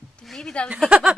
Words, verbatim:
Maybe that would be